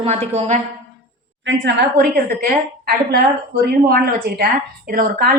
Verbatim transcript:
மாற்றிக்கோங்க. ஃப்ரெண்ட்ஸ், நம்ம பொரிக்கிறதுக்கு அடுப்பில் ஒரு இரும்பு வானல் வச்சுக்கிட்டேன். இதில் ஒரு கால்